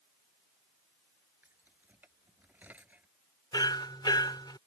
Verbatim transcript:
(no speech)